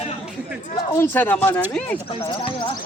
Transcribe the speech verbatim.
Unsa naman ani?